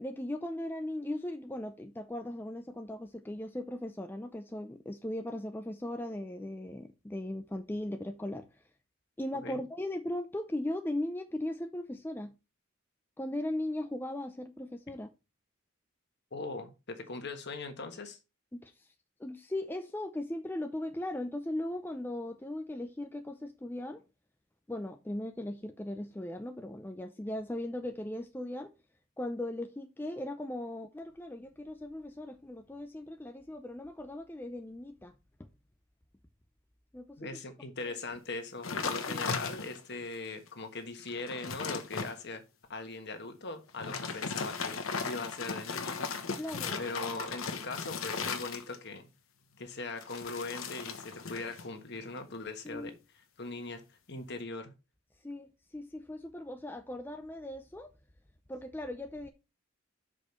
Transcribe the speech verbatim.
de que yo cuando era niña, yo soy, bueno, te, te acuerdas, alguna vez he contado que, soy- que yo soy profesora, ¿no? Que soy, estudié para ser profesora de, de, de infantil, de preescolar. Y me Ok. acordé de pronto que yo de niña quería ser profesora. Cuando era niña jugaba a ser profesora. Oh, ¿te te cumplió el sueño entonces? Ps, Sí, eso que siempre lo tuve claro. Entonces luego cuando tuve que elegir qué cosa estudiar, bueno, primero hay que elegir querer estudiar, ¿no? Pero bueno, ya, sí, ya sabiendo que quería estudiar, cuando elegí qué, era como, claro, claro, yo quiero ser profesora, es como lo tuve siempre clarísimo, pero no me acordaba que desde niñita. Me puse Es súper interesante eso. Por lo general, este, como que difiere, ¿no? Lo que hace alguien de adulto a lo que pensaba que iba a hacer de niño. claro. Pero en tu caso, pues es bonito que, que sea congruente y se te pudiera cumplir, ¿no? Tu deseo Sí, de tu niña interior. sí, sí, sí, fue súper, o sea, acordarme de eso, porque claro, ya te